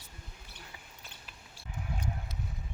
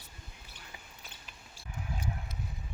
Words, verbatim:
(no speech)